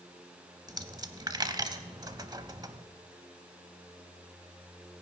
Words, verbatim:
(no speech)